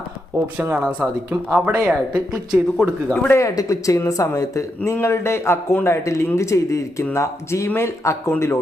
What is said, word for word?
Option കാണാൻ സാധിക്കും. അവിടെയായിട്ട് click ചെയ്ത് കൊടുക്കുക. ഇവിടെയായിട്ട് ക്ലിക്ക് ചെയ്യുന്ന സമയത്ത് നിങ്ങളുടെ അക്കൗണ്ടായിട്ട് ലിങ്ക് ചെയ്തിരിക്കുന്ന ജിമെയിൽ അക്കൗണ്ടിലോട്ട്